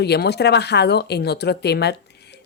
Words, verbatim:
Ya hemos trabajado en otro tema